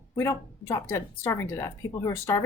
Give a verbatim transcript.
we don't drop dead starving to death. People who are starving